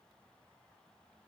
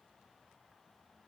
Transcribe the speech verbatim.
(no speech)